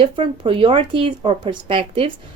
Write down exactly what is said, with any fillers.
different priorities or perspectives